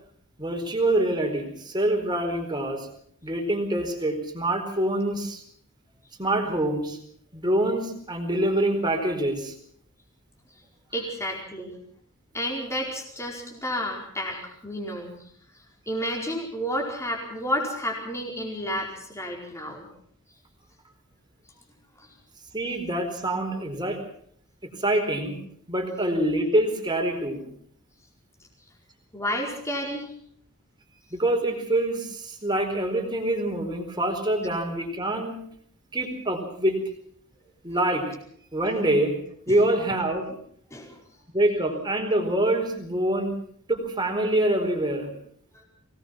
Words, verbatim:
Virtual reality, self-driving cars getting tested, smartphones, smart homes, drones, and delivering packages. Exactly. And that's just the tech we know. Imagine what hap- what's happening in labs right now. See, that sound exci- exciting, but a little scary too, Why scary? because it feels like everything is moving faster than we can keep up with. Like one day we all have wake up and the world's bone took familiar everywhere.